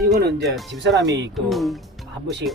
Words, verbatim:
이거는 이제 집사람이 그 음. 한 번씩